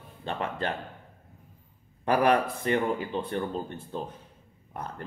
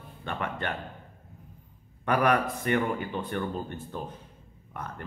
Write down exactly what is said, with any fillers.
dapat dyan. Para zero ito, zero voltage to. Ah,